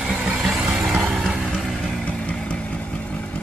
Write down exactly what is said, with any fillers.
(no speech)